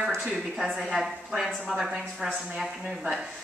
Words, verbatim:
for two because they had planned some other things for us in the afternoon, but